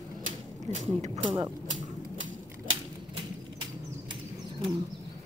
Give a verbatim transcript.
Just need to pull up some